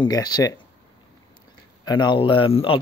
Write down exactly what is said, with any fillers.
Get it, and I'll um, I'll